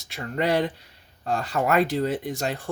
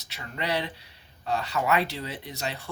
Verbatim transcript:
turn red. Uh, how I do it is I hold